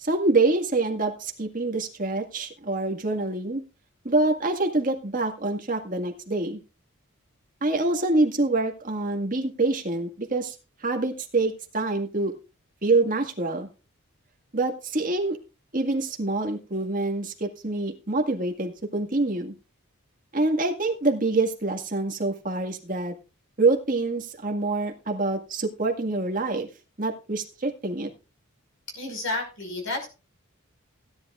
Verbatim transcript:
Some days I end up skipping the stretch or journaling, but I try to get back on track the next day. I also need to work on being patient because habits takes time to feel natural. But seeing even small improvements keeps me motivated to continue. And I think the biggest lesson so far is that routines are more about supporting your life, not restricting it. Exactly. That's